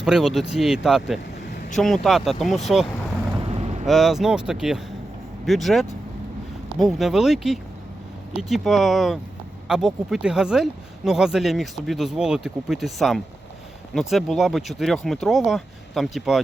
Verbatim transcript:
З приводу цієї тати. Чому тата? Тому що, е, знову ж таки, бюджет був невеликий. І типу, або купити газель, ну газель я міг собі дозволити купити сам. Ну це була би чотирьохметрова, там типа